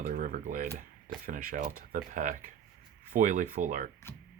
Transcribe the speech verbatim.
Another Riverglade to finish out the pack. Foily Full Art.